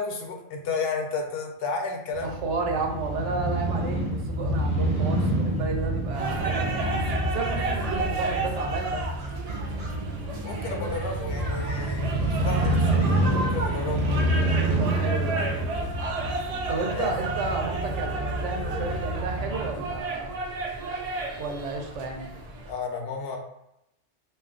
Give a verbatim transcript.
والسجق، انت يعني انت أنت- أنت عاقل ده الكلام. حوار يا عم والله. لا لا لا عيب عليك، السجق من عندهم حوار. السجق البلدي ده بيبقى حاجه تانية. سيبك من الحاجات اللي بتعمل ده تعبان ده. ممكن ابقى اجربه يعني، بعد الشديد ممكن اجربه. حوار حلو ده. طب انت انت مامتك يعني بتعمل الشاي بتعملها حلو ولا ولا قشطه يعني؟ اه انا ماما